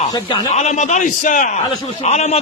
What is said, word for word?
على مدار الساعة على